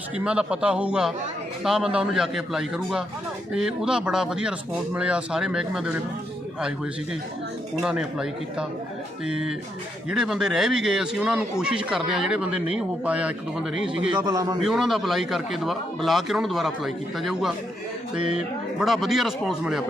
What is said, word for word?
ਸਕੀਮਾਂ ਦਾ ਪਤਾ ਹੋਊਗਾ ਤਾਂ ਬੰਦਾ ਉਹਨੂੰ ਜਾ ਕੇ ਅਪਲਾਈ ਕਰੂਗਾ ਤੇ ਉਹਦਾ ਬੜਾ ਵਧੀਆ ਰਿਸਪੌਂਸ ਮਿਲਿਆ। ਸਾਰੇ ਮਹਿਕਮਿਆਂ ਦੇ ਉਰੇ ਆਏ ਹੋਏ ਸੀਗੇ, ਉਹਨਾਂ ਨੇ ਅਪਲਾਈ ਕੀਤਾ ਤੇ ਜਿਹੜੇ ਬੰਦੇ ਰਹਿ ਵੀ ਗਏ ਅਸੀਂ ਉਹਨਾਂ ਨੂੰ ਕੋਸ਼ਿਸ਼ ਕਰਦੇ ਹਾਂ, ਜਿਹੜੇ ਬੰਦੇ ਨਹੀਂ ਹੋ ਪਾਇਆ, ਇੱਕ ਦੋ ਬੰਦੇ ਨਹੀਂ ਸੀਗੇ ਵੀ ਉਹਨਾਂ ਦਾ ਅਪਲਾਈ ਕਰਕੇ ਦੁਆ ਬੁਲਾ ਕੇ ਉਹਨਾਂ ਨੂੰ ਦੁਬਾਰਾ ਅਪਲਾਈ ਕੀਤਾ ਜਾਊਗਾ ਤੇ ਬੜਾ ਵਧੀਆ ਰਿਸਪੌਂਸ ਮਿਲਿਆ।